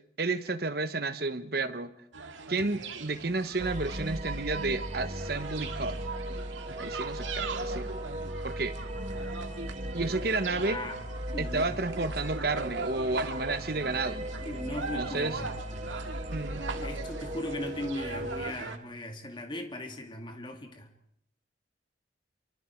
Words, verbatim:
El extraterrestre nace de un perro. ¿Quién, ¿De quién nació la versión extendida de Assembly Cut? Ahí sí no se cae, así. ¿Por qué? Yo sé que la nave estaba transportando carne o animales así de ganado. Entonces... Esto te juro que no tengo idea. Voy a, voy a hacer la D, parece la más lógica.